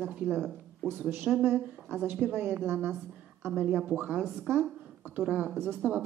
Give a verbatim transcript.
Za chwilę usłyszymy, a zaśpiewa je dla nas Amelia Puchalska, która została